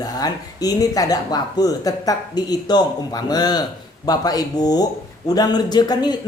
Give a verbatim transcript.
ini tak ada apa-apa, tetap dihitung. Umpama Bapak Ibu udah ngerjakan nih